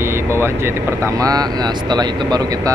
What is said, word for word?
di bawah jeti pertama. Nah setelah itu baru kita